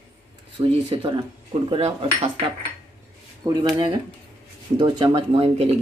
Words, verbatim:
सूजी से थोड़ा कुरकुरा और खस्ता पूड़ी बनेगा। दो चम्मच मोयन के लिए